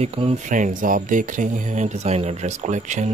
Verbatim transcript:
Friends, आप देख रहे हैं डिज़ाइनर ड्रेस कलेक्शन।